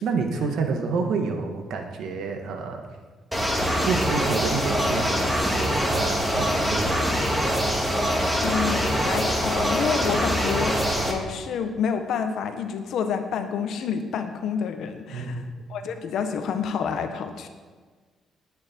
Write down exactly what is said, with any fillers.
那你出差的时候会有感觉呃，不舒服的地方吗？嗯，还好，因为我感觉我是没有办法一直坐在办公室里办公的人，嗯。我就比较喜欢跑来跑去。